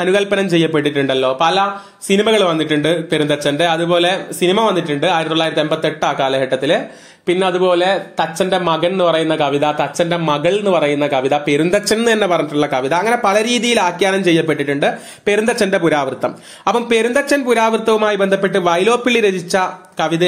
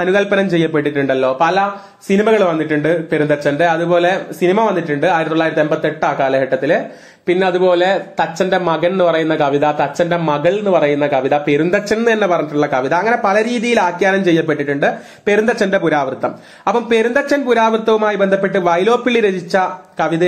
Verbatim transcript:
അനുകൽപ്പനം ചെയ്യപ്പെട്ടിട്ടുണ്ടല്ലോ. പല സിനിമകൾ വന്നിട്ടുണ്ട് പെരുന്തച്ഛന്റെ. അതുപോലെ സിനിമ വന്നിട്ടുണ്ട് ആയിരത്തി തൊള്ളായിരത്തി എൺപത്തി എട്ട് ആ കാലഘട്ടത്തില്. പിന്നെ അതുപോലെ തച്ചന്റെ മകൻ എന്ന് പറയുന്ന കവിത, തച്ചന്റെ മകൾ എന്ന് പറയുന്ന കവിത, പെരുന്തച്ഛൻ എന്ന് തന്നെ പറഞ്ഞിട്ടുള്ള കവിത, അങ്ങനെ പല രീതിയിൽ ആഖ്യാനം ചെയ്യപ്പെട്ടിട്ടുണ്ട് പെരുന്തച്ഛന്റെ പുരാവൃത്തം. അപ്പം പെരുന്തച്ഛൻ പുരാവൃത്തവുമായി ബന്ധപ്പെട്ട് വൈലോപ്പിള്ളി രചിച്ച കവിത